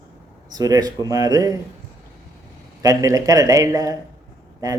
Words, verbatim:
സുരേഷ് കുമാർ കണ്ണിലെ കരടയില്ല.